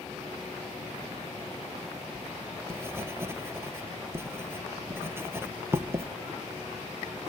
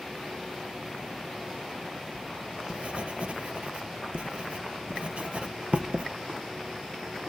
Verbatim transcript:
(no speech)